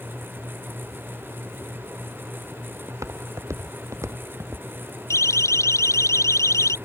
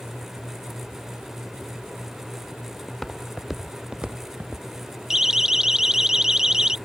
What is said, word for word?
(no speech)